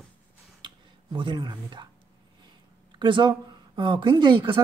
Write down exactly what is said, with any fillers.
모델링을 합니다. 그래서 어, 굉장히 그 사람